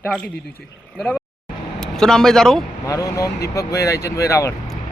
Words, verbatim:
ઢાંકી દીધું છે. બરાબર. શું નામ ભાઈ તારું? મારું નામ દીપકભાઈ રાયચંદભાઈ રાવળ.